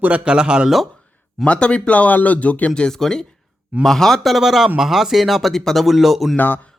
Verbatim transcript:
అంతఃపుర కలహాలలో మత విప్లవాల్లో జోక్యం చేసుకొని మహాతలవర మహాసేనాపతి పదవుల్లో ఉన్న